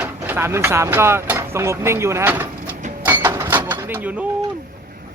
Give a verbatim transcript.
สามหนึ่งสามก็สงบนิ่งอยู่นะครับสงบนิ่งอยู่นู่น